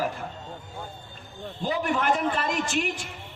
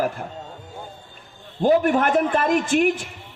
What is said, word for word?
था। वो विभाजनकारी चीज